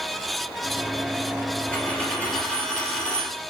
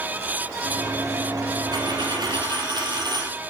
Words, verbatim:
(no speech)